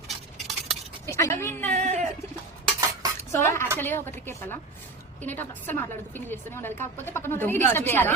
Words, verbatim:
So యాక్చువల్గా ఒక trick చెప్పాలా, తినేటప్పుడు అస్సలు మాట్లాడదు, ఫినిష్ చేస్తూనే ఉండాలి. కాకపోతే పక్కన డిస్టర్బ్ చేయాలి.